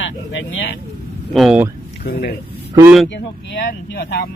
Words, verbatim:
แบบเนี้ยโอ้ครึ่งหนึ่งครึ่งหนึ่งเกียนพวกเกียนที่เราทำ